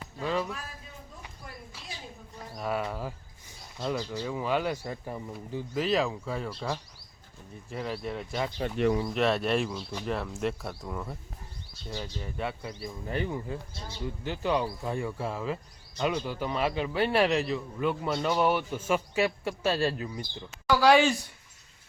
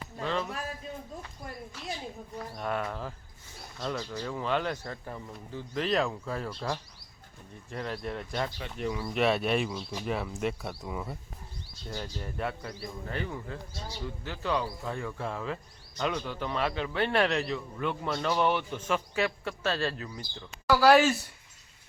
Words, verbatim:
બરોબર. હા હાલો તો એવું હાલે છે. અત્યારે દૂધ દઈ આવું ગાયો ઘા હજી જરા જરા ઝાકર જેવું જ્યાં જ આવ્યું તું જ્યાં આમ દેખાતું હે જરા જરા ઝાકર જેવું આવ્યું છે. દૂધ દેતો આવું ગાયો ઘા હવે. હાલો તો તમે આગળ બન્યા રહેજો. વ્લોગમાં નવા હો તો સબસ્ક્રાઈબ કરતા જજો મિત્રો. ગાઈઝ